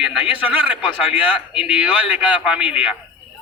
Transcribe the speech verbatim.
Y eso no es responsabilidad individual de cada familia.